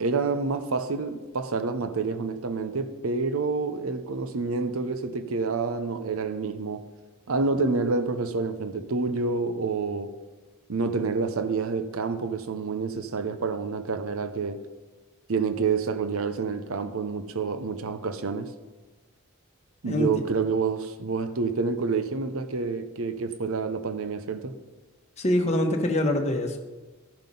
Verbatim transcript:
Era más fácil pasar las materias, honestamente, pero el conocimiento que se te quedaba no era el mismo. Al no tener al profesor enfrente tuyo o no tener las salidas de campo que son muy necesarias para una carrera que tiene que desarrollarse en el campo en mucho- muchas ocasiones. Yo Enti- creo que vos, vos estuviste en el colegio mientras que, que, que fue la, la pandemia, ¿cierto? Sí, justamente quería hablar de eso.